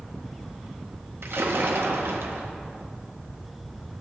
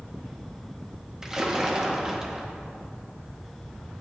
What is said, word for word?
(no speech)